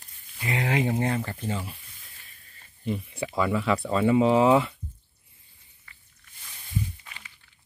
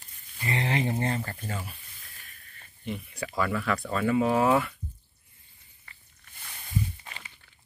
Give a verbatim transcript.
เฮ้ยงามๆครับพี่น้องสะอ่อนมาครับสะอ่อนน้ำบอ